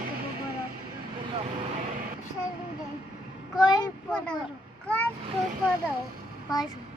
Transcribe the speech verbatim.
Corpo, corpo, corpo.